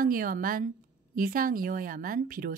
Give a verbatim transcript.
이상이어야만, 이상이어야만 비로소